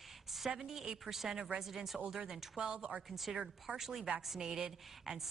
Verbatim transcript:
seventy-eight percent of residents older than twelve are considered partially vaccinated, and